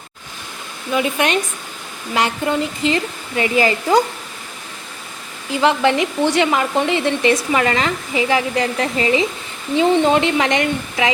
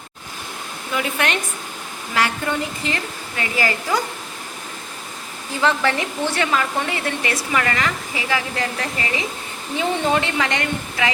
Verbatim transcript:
ನೋಡಿ friends, macaroni kheer ready ಆಯಿತು. ಇವಾಗ ಬನ್ನಿ ಪೂಜೆ ಮಾಡಿಕೊಂಡು ಇದನ್ನು ಟೇಸ್ಟ್ ಮಾಡೋಣ, ಹೇಗಾಗಿದೆ ಅಂತ ಹೇಳಿ. ನೀವು ನೋಡಿ ಮನೇಲಿ ಟ್ರೈ